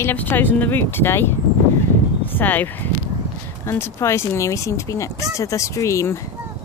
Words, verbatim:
Caleb's chosen the route today, so unsurprisingly we seem to be next to the stream.